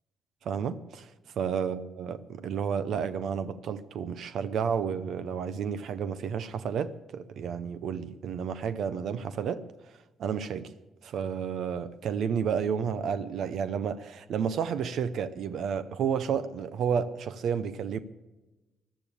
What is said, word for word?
فاهمة؟ فاللي هو لا يا جماعة أنا بطلت ومش هرجع، ولو عايزيني في حاجة ما فيهاش حفلات يعني قولي، إنما حاجة مادام حفلات أنا مش هاجي. فكلمني بقى يومها قال لا، يعني لما لما صاحب الشركة يبقى هو شا... هو شخصيا بيكلم.